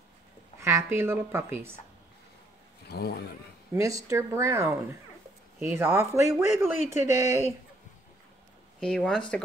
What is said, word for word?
Happy little puppies. Oh, Mister Brown. He's awfully wiggly today. He wants to go